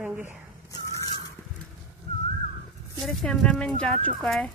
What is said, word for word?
मेरे कैमरामैन जा चुका है।